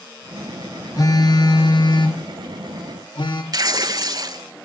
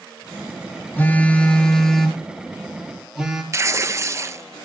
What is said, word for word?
(no speech)